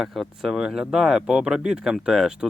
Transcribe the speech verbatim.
Так от це виглядає. По обробіткам теж. Тут